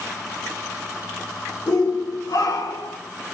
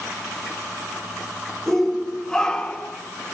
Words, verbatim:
(no speech)